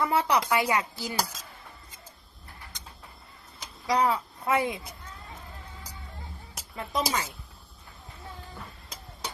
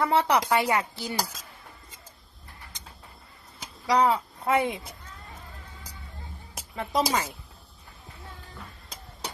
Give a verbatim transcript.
ถ้าหม้อต่อไปอยากกินก็ค่อยมาต้มใหม่